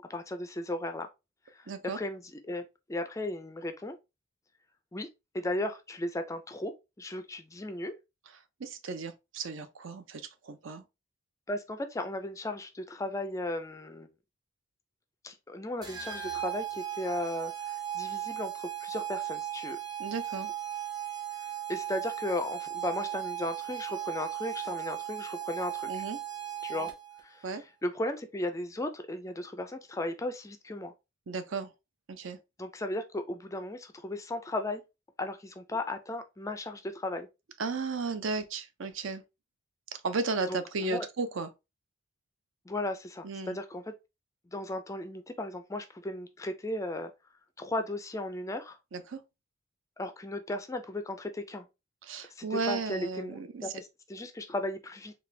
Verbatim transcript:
à partir de ces horaires-là. Et D'accord. après il me dit et et après il me répond: «Oui et d'ailleurs tu les atteins trop, je veux que tu diminues». Mais c'est-à-dire? Ça veut dire quoi en fait? Je comprends pas. Parce qu'en fait, il y a on avait une charge de travail, hem, qui nous on avait une charge de travail qui était, heu, divisible entre plusieurs personnes si tu veux. D'accord. Et c'est-à-dire qu'en f bah, moi je terminais un truc, je reprenais un truc, je terminais un truc, je reprenais un truc, Mmh mh. tu vois? Ouais. Le problème c'est qu'il y a des autres il y a d'autres personnes qui travaillaient pas aussi vite que moi. D'accord. OK. Donc ça veut dire qu'au bout d'un moment, ils se retrouvaient sans travail, alors qu'ils ont pas atteint ma charge de travail. Ah dac, OK. En fait, on a tu as Donc pris, heu, moi trop quoi? voilà, c'est ça. Mmh. C'est-à-dire qu'en fait, dans un temps limité, par exemple, moi je pouvais me traiter, heu, trois dossiers en une heure D'accord. alors qu'une autre personne, elle pouvait qu'en traiter qu'un. C'était pas qu'elle était Ouais, m mais c'est capacité, c'était juste que je travaillais plus vite.